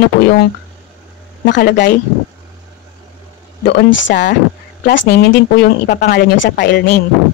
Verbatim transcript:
ano po yung nakalagay doon sa class name, yun din po yung ipapangalan nyo sa file name.